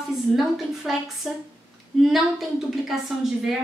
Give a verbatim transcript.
não tem flexa, não tem duplicação de verbo.